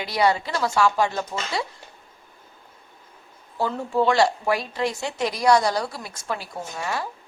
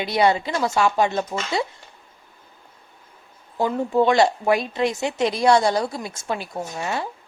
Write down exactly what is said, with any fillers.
ரெடியாக இருக்குது. நம்ம சாப்பாடில் போட்டு ஒன்று போல் ஒயிட் ரைஸே தெரியாத அளவுக்கு மிக்ஸ் பண்ணிக்கோங்க.